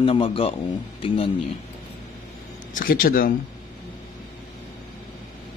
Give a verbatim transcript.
namaga, oh. Tingnan niyo. Sakit siya, dam.